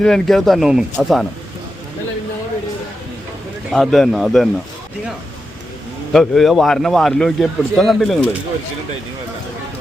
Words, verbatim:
എനിക്കത് തന്നെ തോന്നും ആ സാധനം. അത് തന്നെ അത് തന്നെ വാരനെ വാരൽ നോക്കിയാൽ പിടുത്തം കണ്ടില്ല നിങ്ങള്.